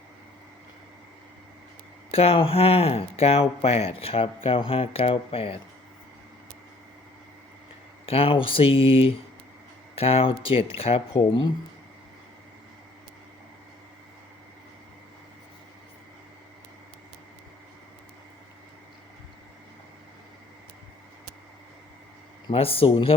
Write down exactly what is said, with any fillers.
เก้าห้าเก้าแปดครับเก้าห้าเก้าแปดเก้าสี่เก้าเจ็ดครับผมมาศูนย์ครับ